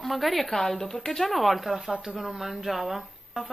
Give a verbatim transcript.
Magari è caldo, perché già una volta l'ha fatto che non mangiava.